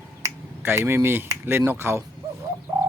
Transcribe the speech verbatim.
ไก่ไม่มีเล่นนกเขา